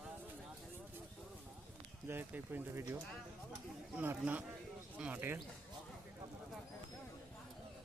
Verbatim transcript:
যাই হোক এই পর্যন্ত ভিডিও না মাঠে